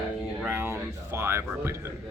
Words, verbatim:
round five where I played